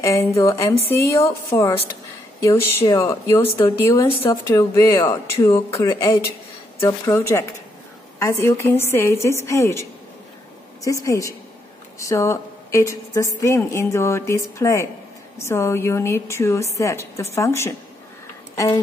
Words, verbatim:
And the M C U first, you should use the Devon software to create the project. As you can see, this page, this page, so it's the same in the display. So you need to set the function. And